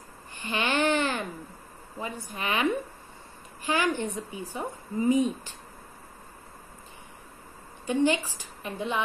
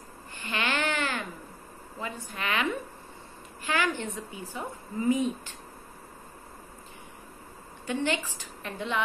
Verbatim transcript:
Ham. What is ham? Ham is a piece of meat. The next and the last